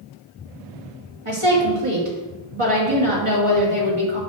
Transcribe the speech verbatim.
I say complete, but I do not know whether they would be called